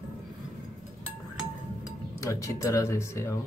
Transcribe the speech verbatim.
अच्छी तरह से इससे हम